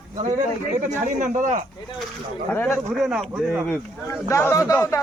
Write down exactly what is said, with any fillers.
এটা ছাড়িয়ে নেন দাদা, ঘুরে নাও।